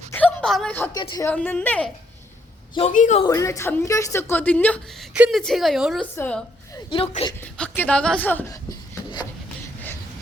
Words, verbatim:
큰 방을 갖게 되었는데 여기가 원래 잠겨 있었거든요. 근데 제가 열었어요. 이렇게 밖에 나가서